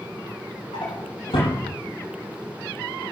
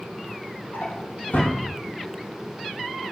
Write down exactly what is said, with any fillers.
(no speech)